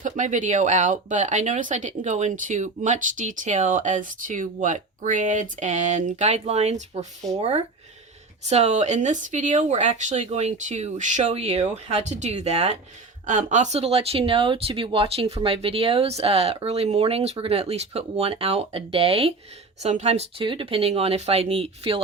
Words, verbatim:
put my video out, but I noticed I didn't go into much detail as to what grids and guidelines were for. So in this video, we're actually going to show you how to do that. Um, also to let you know to be watching for my videos, uh, early mornings, we're going to at least put one out a day, sometimes two, depending on if I need feel